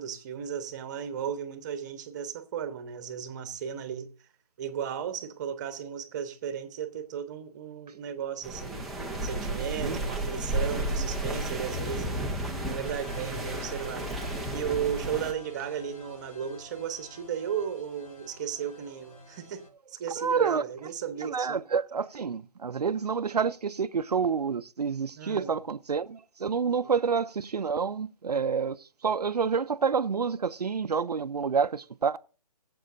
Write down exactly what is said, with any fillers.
dos filmes, assim, ela envolve muito a gente dessa forma, né? Às vezes uma cena ali igual, se tu colocasse músicas diferentes, ia ter todo um, um negócio, assim, um sentimento, uma tensão, um suspense, às vezes, na verdade, bem, bem observado. E o show da Lady Gaga ali no, na Globo, tu chegou a assistir daí ou, ou esqueceu que nem eu? Esqueci, ah, não, eu nem sabia que tinha. Assim, as redes não me deixaram esquecer que o show existia, ah. estava acontecendo. Eu não, não fui atrás de assistir, não. É, só, eu geralmente só pego as músicas, assim, jogo em algum lugar para escutar.